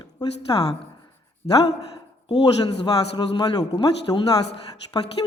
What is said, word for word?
Ось так. Да? Кожен з вас розмальовку. Бачите, у нас шпаків